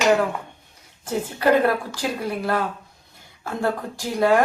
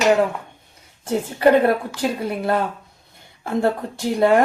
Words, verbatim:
ஜெசிக்கு எடுக்கிற குச்சி இருக்கு இல்லைங்களா, அந்த குச்சியில்